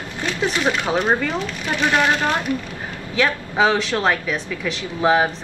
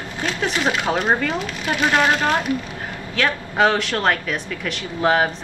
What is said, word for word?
I think this was a color reveal that her daughter got. And, yep. Oh, she'll like this because she loves